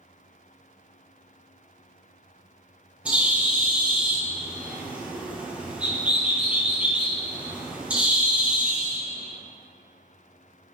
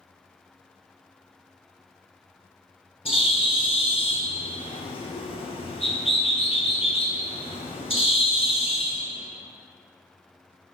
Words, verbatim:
(no speech)